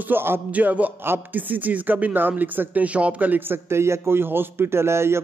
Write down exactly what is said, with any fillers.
दोस्तों आप जो है वो आप किसी चीज का भी नाम लिख सकते हैं, शॉप का लिख सकते हैं या कोई हॉस्पिटल है या